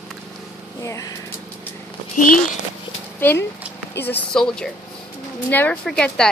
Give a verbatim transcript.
Yeah. He, Finn, is a soldier. Never forget that.